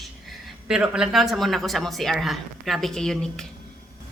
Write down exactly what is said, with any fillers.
Pero palantawan sa muna ko sa mong C R ha. Grabe kay unique.